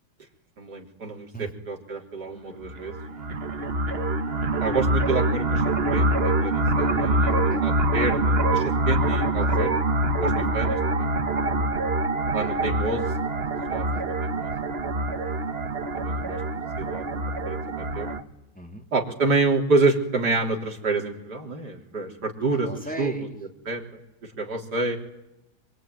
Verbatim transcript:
Não me lembro. Quando almocei em Portugal, se calhar fui lá uma ou duas vezes. Pá, gosto muito de ir lá comer o cachorro preto, é tradição, e cabo verde, cachorro quente e cabo verde, com as bifanas também. Lá no Teimoso, já fui ao Teimoso, talvez o mais conhecido lá na Feira de São Mateus. Uhum. Ah, pois também o- coisas que também há noutras feiras em Portugal, né? As verduras, Não os churros, sei. etcétera. Os carroceiros.